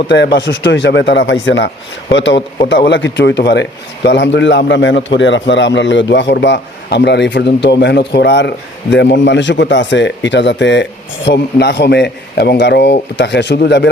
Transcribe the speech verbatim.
বা সুষ্ঠু হিসাবে তারা পাইছে না, হয়তো ওটা ওলা কিছু হইতে পারে। তো আলহামদুলিল্লাহ আমরা মেহনত করি, আর আপনারা আমরা লগে দোয়া করবা আমরা এই পর্যন্ত মেহনত করার যে মন মানসিকতা আছে এটা যাতে কম না কমে এবং আরও তাকে শুধু যাবে